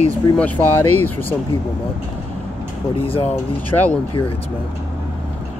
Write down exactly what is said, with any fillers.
It's pretty much five days for some people, man. For these uh these traveling periods, man.